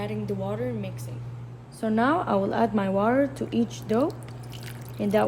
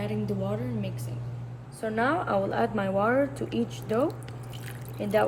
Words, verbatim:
Adding the water and mixing. So now I will add my water to each dough, and that